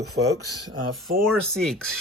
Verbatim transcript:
folks. Uh, four Sikhs